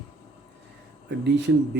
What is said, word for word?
addition B